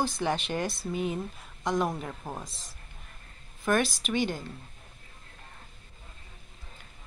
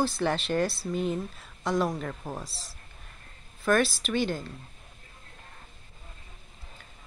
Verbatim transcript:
slashes mean a longer pause. First reading.